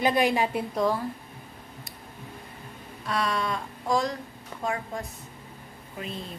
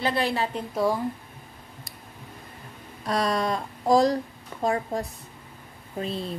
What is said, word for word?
Ilagay natin tong uh, all-purpose cream.